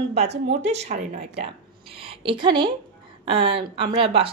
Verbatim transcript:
বাজে মোটে সাড়ে নয়টা। এখানে আমরা বাসা